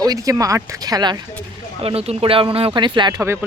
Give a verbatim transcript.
ওইদিকে মাঠ খেলার, আবার নতুন করে আমার মনে হয় ওখানে ফ্ল্যাট হবে।